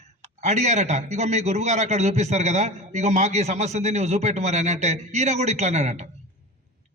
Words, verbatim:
అడిగారట, ఇగో మీ గురువు గారు అక్కడ చూపిస్తారు కదా, ఇగో మాకు ఈ సమస్య ఉంది నువ్వు చూపెట్టు మరి అని అంటే ఈయన కూడా ఇట్లా అన్నాడట.